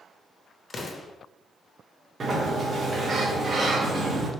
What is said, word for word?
(no speech)